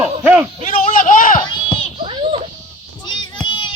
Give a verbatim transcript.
형! 위로 올라가!